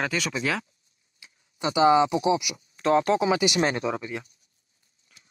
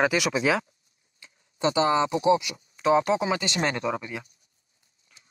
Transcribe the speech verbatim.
κρατήσω, παιδιά. Θα τα αποκόψω. Το απόκομμα τι σημαίνει τώρα, παιδιά?